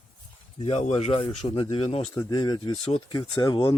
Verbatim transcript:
Я вважаю, що на дев'яносто дев'ять відсотків це вони.